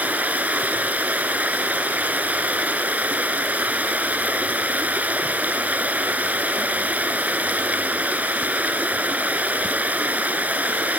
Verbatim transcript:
(no speech)